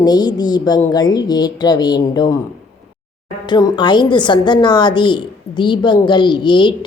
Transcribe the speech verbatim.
நெய் தீபங்கள் ஏற்ற வேண்டும் மற்றும் ஐந்து சந்தனாதி தீபங்கள் ஏற்றி